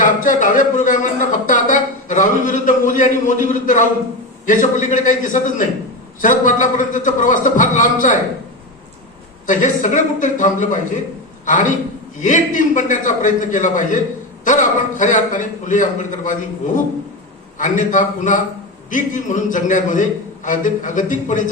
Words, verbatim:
आमच्या डाव्या प्रोग्रामांना फक्त आता राहुल विरुद्ध मोदी आणि मोदी विरुद्ध राहुल याच्या पलीकडे काही दिसतच नाही. शरद पाटलापर्यंतचा प्रवास तर फार लांबचा आहे. तर हे सगळं कुठेतरी थांबलं पाहिजे आणि एक टीम बनण्याचा प्रयत्न केला पाहिजे, तर आपण खऱ्या अर्थाने फुले आंबेडकरवादी होऊ. अन्यथा पुन्हा बी टीम म्हणून जगण्यामध्ये अगतिकपणे